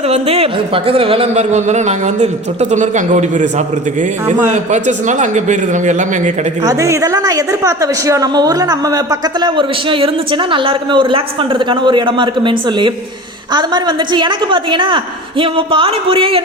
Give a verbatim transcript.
வந்து பக்கத்துல வேளாண் பார்க் வந்தோம்னா நாங்க வந்து தொட்ட தொண்ணூறுக்கு அங்க ஓடி போயிரு சாப்பிடுறதுக்கு. என்ன பர்ச்சேஸ்னாலும் அங்க போயிருது, நமக்கு எல்லாமே அங்கே கிடைக்குது. அது இதெல்லாம் நான் எதிர்பார்த்த விஷயம். நம்ம ஊர்ல நம்ம பக்கத்துல ஒரு விஷயம் இருந்துச்சுன்னா நல்லா இருக்குமே, ஒரு ரிலாக்ஸ் பண்றதுக்கான ஒரு இடமா இருக்குமேன்னு சொல்லி அது மாதிரி வந்துச்சு. எனக்கு பாத்தீங்கன்னா பானிபூரியே